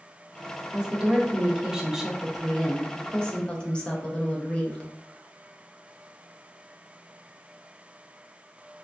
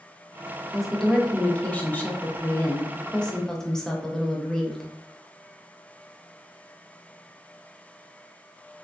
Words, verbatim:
As the door of communication shut the three in, Coulson felt himself a little aggrieved.